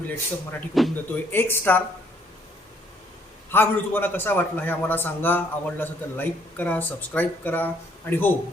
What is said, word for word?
लेट्सअप मराठी करून देतोय एक स्टार. हा व्हिडिओ तुम्हाला कसा वाटला हे आम्हाला सांगा. आवडला असेल तर लाईक करा, सबस्क्राईब करा आणि हो